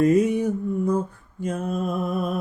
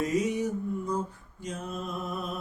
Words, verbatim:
ഞാൻ